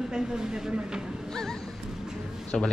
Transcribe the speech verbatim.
So balik